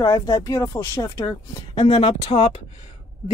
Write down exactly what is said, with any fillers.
drive, that beautiful shifter, and then up top